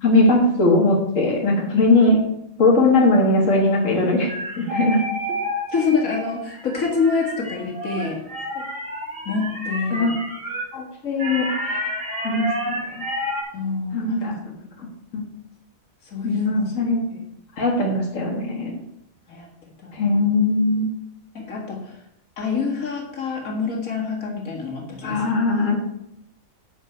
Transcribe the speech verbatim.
紙バッグを持って、なんかそれに、ボロボロになるまでみんなそれになんかいろいろ入れるみたいな。そうそう、だからあの、部活のやつとか入れて、持って、あれ、ありましたね。なんだそういうのされて。流行ってましたよね。流行ってた。なんかあと、あゆ派か、安室ちゃん派かみたいなのもあった気がする。ああ、